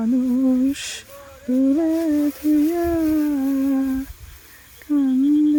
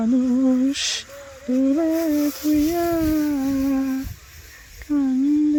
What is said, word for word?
মানুষ